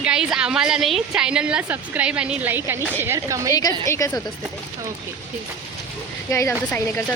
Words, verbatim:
Guys आम्हाला नाही, चॅनलला सबस्क्राईब आणि लाईक आणि शेअर कमेंट एकच एकच होत असते ते. ओके ठीक. गाईज आमचं साईनगरचा